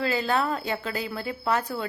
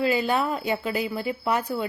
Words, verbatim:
वेळेला या कढईमध्ये पाच वडे